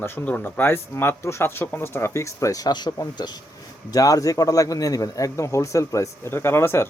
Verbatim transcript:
সুন্দর না, প্রাইস মাত্র সাতশো পঞ্চাশ টাকা, ফিক্সড প্রাইস সাতশো পঞ্চাশ। যার যে কটা লাগবে নিয়ে নেবেন, একদম হোলসেল প্রাইস। এটার কালার আছে আর